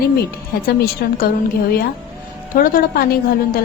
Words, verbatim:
मीठ ह्याचं मिश्रण करून घेऊया. थोडं थोडं पाणी घालून त्याला